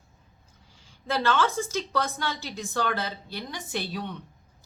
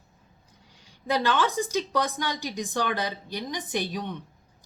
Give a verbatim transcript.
இந்த narcissistic personality disorder என்ன செய்யும்?